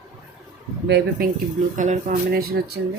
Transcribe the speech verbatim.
Baby pink blue colour combination వచ్చింది.